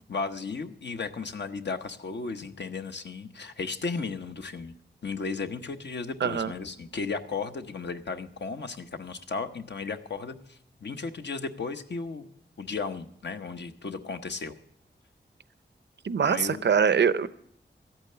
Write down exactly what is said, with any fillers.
vazio e vai começando a lidar com as coisas, entendendo assim. É Extermínio o nome do filme. Em inglês é vinte e oito dias depois, Aham. mas assim, que ele acorda, digamos, ele estava em coma, assim, ele estava no hospital, então ele acorda vinte e oito dias depois que o, o dia um, né, onde tudo aconteceu. Que Aí massa, eu, cara. Eu,